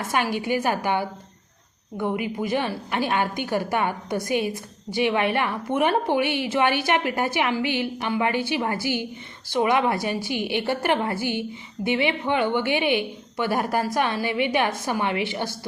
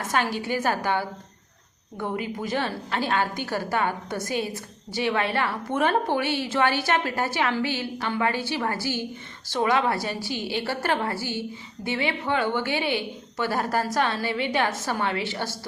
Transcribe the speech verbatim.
सांगितले जातात. गौरीपूजन आणि आरती करतात. तसेच जेवायला पुरणपोळी, ज्वारीच्या पिठाची आंबील, आंबाडीची भाजी, सोळा भाज्यांची एकत्र भाजी, दिवेफळ वगैरे पदार्थांचा नैवेद्यात समावेश असतो.